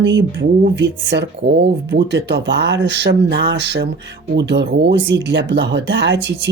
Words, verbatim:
був від церков бути товаришем нашим у дорозі для благодаті